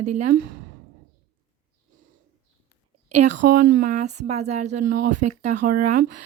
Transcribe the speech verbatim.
দিলাম। এখন মাছ ভাজার জন্য অপেক্ষা করলাম।